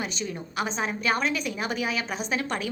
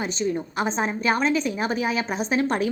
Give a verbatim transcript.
മരിച്ചു വീണു. അവസാനം രാവണന്റെ സേനാപതിയായ പ്രഹസ്തനും പടയും